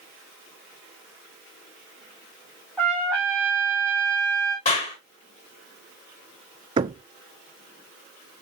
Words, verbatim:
(no speech)